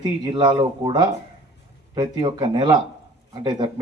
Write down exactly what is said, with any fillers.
ప్రతి జిల్లాలో కూడా ప్రతి ఒక్క నెల అంటే దట్